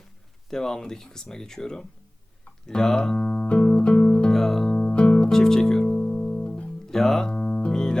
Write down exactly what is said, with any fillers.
Devamındaki kısma geçiyorum. La, la, çift çekiyorum. La, mi, la.